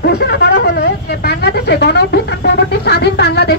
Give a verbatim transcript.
ঘোষণা করা হলো যে বাংলাদেশে গণ অভ্যুত্থান পরবর্তী স্বাধীন বাংলাদেশ